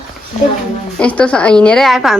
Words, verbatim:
Esto sa ini re ai pa